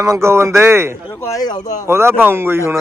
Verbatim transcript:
ਮੰਗੋ ਬੰਦੇ ਉਹਦਾ ਪਾਉਂਗਾ ਹੀ ਹੁਣ।